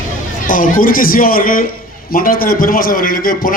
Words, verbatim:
குறிச்சி சிவா அவர்கள் மண்டல தலைவர் பெருமாள் அவர்களுக்கு